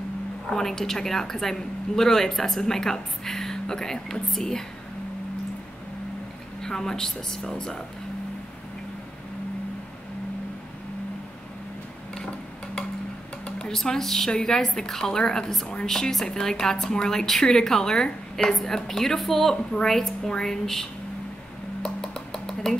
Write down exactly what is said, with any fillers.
wanting to check it out because I'm literally obsessed with my cups. Okay, let's see how much this fills up. I just want to show you guys the color of this orange juice. I feel like that's more like true to color. It is a beautiful bright orange. I think